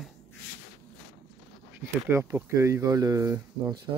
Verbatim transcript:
J'ai fait peur pour qu'il vole dans le sable.